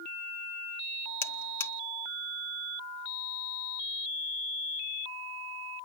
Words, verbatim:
(no speech)